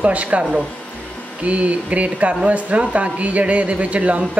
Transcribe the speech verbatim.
कश कर लो कि ग्रेट कर लो इस तरह ताकि जिहड़े इहदे विच लंप